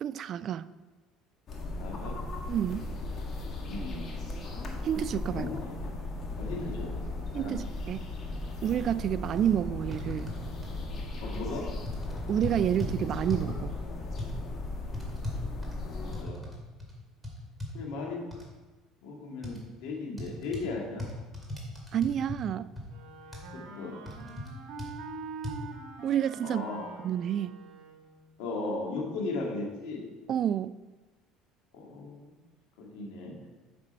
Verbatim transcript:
좀 작아. 음. 힌트 줄까 말까? 힌트 줄게. 우리가 되게 많이 먹어 얘를. 우리가 얘를 되게 많이 먹어. 많이 먹으면 돼지인데 돼지 아니야? 아니야. 우리가 진짜 먹네. 어, 육군이라고 했지? 어. 어, 걸리네.